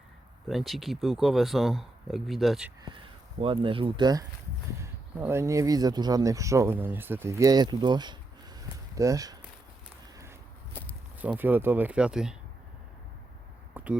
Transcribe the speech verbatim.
Pręciki pyłkowe są, jak widać, ładne, żółte. Ale nie widzę tu żadnej pszczoły. No niestety wieje tu dość też. Są fioletowe kwiaty, które